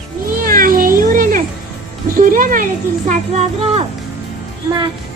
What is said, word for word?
मी आहे युरेनस, सूर्यमालेतील सातवा ग्रह. मा